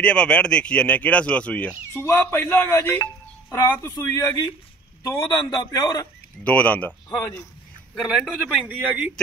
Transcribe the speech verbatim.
ਆਪਾਂ ਵੈੜ ਦੇਖੀ ਜਾਂਦੇ ਆ, ਕਿਹੜਾ ਸੂਆ ਸੂਈ ਆ? ਸੂਆ ਪਹਿਲਾ ਹੈਗਾ ਜੀ, ਰਾਤ ਸੂਈ ਹੈਗੀ, ਦੋ ਦੰਦ ਆ ਪਿਓਰ, ਦੋ ਦੰਦ। ਹਾਂ ਜੀ, ਗਰਲੈਂਡੋ ਚ ਪੈਂਦੀ ਹੈਗੀ।